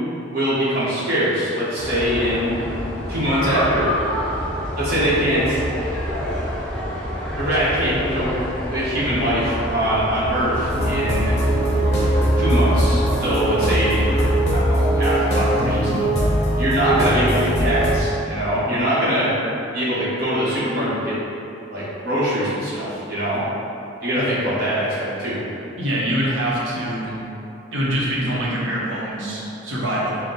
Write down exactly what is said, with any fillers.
will become scarce, let's say in two months after. Let's say they can't eradicate, you know, the human life on, on Earth in two months. So let's say uh, after you're not going to be able to tax, you know, you're not going to be able to go to the supermarket and get like groceries and stuff, you know. You got to think about that aspect too. Yeah, you would have to. It would just become like a bare bones survival.